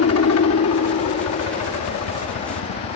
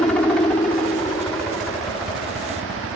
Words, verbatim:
(no speech)